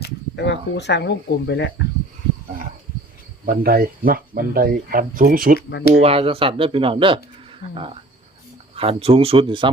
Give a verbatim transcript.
แต่ว่าครูสร้างวงกลมไปแล้วอ่าบันไดเนาะบันไดขั้นสูงสุดปูวาจังซั่นเด้อพี่น้องเด้ออ่าขั้นสูงสุดนี่